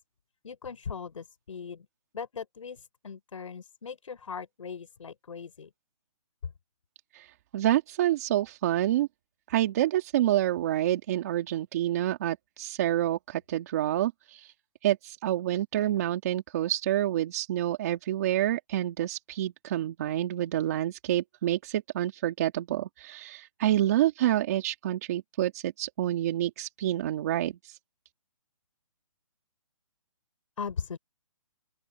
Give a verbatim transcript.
You control the speed, but the twists and turns make your heart race like crazy. That sounds so fun. I did a similar ride in Argentina at Cerro Catedral. It's a winter mountain coaster with snow everywhere, and the speed combined with the landscape makes it unforgettable. I love how each country puts its own unique spin on rides. Absolutely.